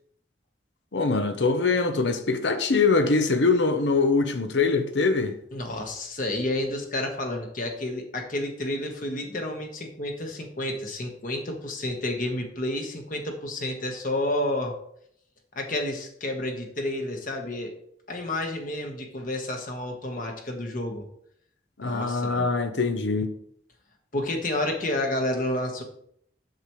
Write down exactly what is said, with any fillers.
Pô, mano, eu tô vendo, tô na expectativa aqui. Você viu no, no último trailer que teve? Nossa, e ainda os caras falando que aquele, aquele trailer foi literalmente cinquenta cinquenta cinquenta por cento é gameplay, cinquenta por cento é só aqueles quebra de trailer, sabe? A imagem mesmo de conversação automática do jogo. Nossa, mano. Ah, entendi. Porque tem hora que a galera lança.